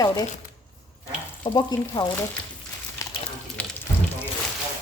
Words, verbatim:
เขาเด้เขาบอกกินเขาเด้